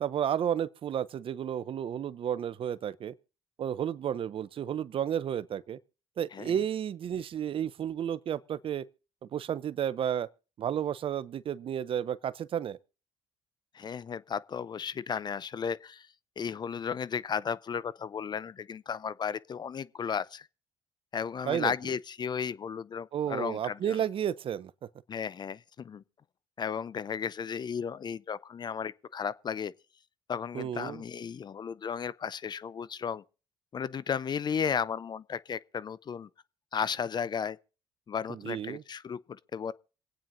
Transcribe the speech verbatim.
তারপর আরো অনেক ফুল আছে যেগুলো হলু হলুদ বর্ণের হয়ে থাকে। ও হলুদ বর্ণের বলছি, হলুদ রঙের হয়ে থাকে। তা হ্যাঁ। এই জিনিস এই ফুলগুলো কি আপনাকে প্রশান্তি দেয় বা ভালোবাসার দিকে নিয়ে যায় বা কাছে টানে? হ্যাঁ, হ্যাঁ, তা তো অবশ্যই টানে। আসলে এই হলুদ রঙের যে গাঁদা ফুলের কথা বললেন, ওটা কিন্তু আমার বাড়িতে অনেকগুলো আছে। এবং আমি তাই নাকি? লাগিয়েছি ওই হলুদ রং ও রংটার আপনি জন্য। লাগিয়েছেন? হ্যাঁ, হ্যাঁ। এবং দেখা গেছে যে এই র এই যখনই আমার একটু খারাপ লাগে, তখন কিন্তু হুম, আমি এই হলুদ রঙের পাশে সবুজ রং মানে দুই টা মিলিয়ে আমার মনটাকে একটা নতুন আশা জাগায় বা নতুন জি। একটা কিছু শুরু করতে বলে।